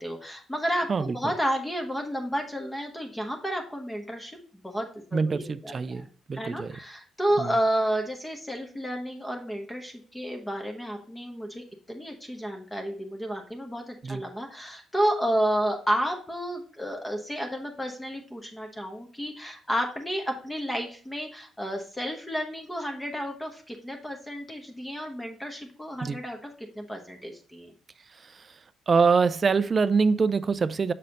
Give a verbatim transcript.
सकते हो। मगर हाँ, आपको बहुत बिल्कुल। आगे और बहुत लंबा चलना है तो यहाँ पर आपको मेंटरशिप बहुत ज़रूरी हो मेंटरशिप जाता चाहिए, है, है बिल्कुल ना? चाहिए। तो हुँ। अ, जैसे सेल्फ लर्निंग और मेंटरशिप के बारे में आपने मुझे इतनी अच्छी जानकारी दी, मुझे वाक़ई में बहुत अच्छा जी। लगा। तो अ, आप अ, से अगर मैं पर्सनली पूछना चाहूँ कि आपने अपने लाइफ में सेल्फ लर्निंग को हंड्रेड आउट ऑफ कितने परसेंटेज दिए हैं और मेंटरशिप को जी। हंड्रेड आउट ऑफ कितने परसेंटेज दिए हैं? अ, सेल्फ लर्निंग तो देखो सबसे ज़्यादा